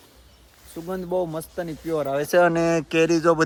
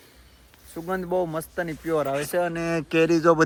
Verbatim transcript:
સુગંધ બહુ મસ્તની પ્યોર આવે છે અને કેરી જો